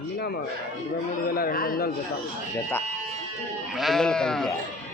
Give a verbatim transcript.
ఇరవై మూడు వేల రెండు వందలు జత జత పిల్లలు కలిపి